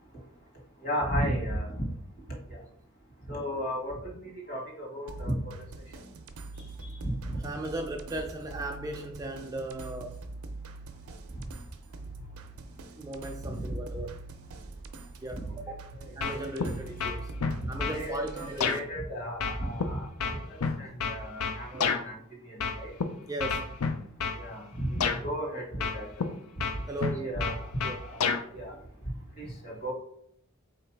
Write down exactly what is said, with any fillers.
Yeah, hi. Uh, yeah. So, uh, what will be the topic about uh, for discussion? Amazon reflects on ambitions and uh, moments, something whatever. Yeah, Okay. Amazon related issues. Amazon Okay, falling Amazon into related uh, uh, and uh, Amazon amphibians, right? yes. Yeah, you can go ahead with that. See, Hello. uh, uh, yeah, please uh, go.